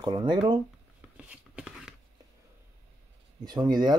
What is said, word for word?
color negro y son ideales